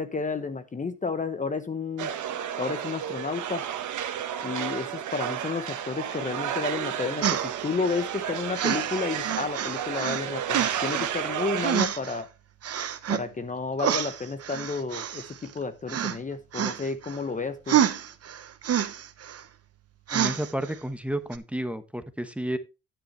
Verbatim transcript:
que era el de maquinista, ahora, ahora, es un, ahora es un astronauta. Y esos para mí son los actores que realmente valen la pena. Que si tú lo ves que está en una película y ah, la película vale la pena. Tiene que estar muy mala para, para que no valga la pena estando ese tipo de actores en ellas. No sé cómo lo veas tú. En esa parte coincido contigo, porque sí